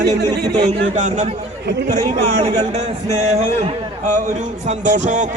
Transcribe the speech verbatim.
എനിക്ക് തോന്നുന്നു. കാരണം ഇത്രയും ആളുകളുടെ സ്നേഹവും ഒരു സന്തോഷവും